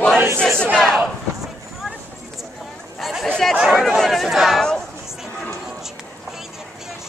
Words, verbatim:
What is this about? Is that part of it about?